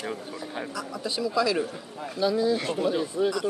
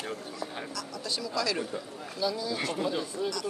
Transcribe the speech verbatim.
あ、私も帰る。何年ここまでです。